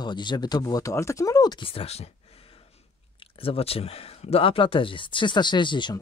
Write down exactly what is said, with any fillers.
chodzi, żeby to było to, ale taki malutki strasznie. Zobaczymy. Do Apple'a też jest trzysta sześćdziesiąt.